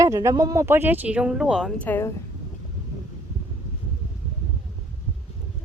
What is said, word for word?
人家默默把这几种路，你才。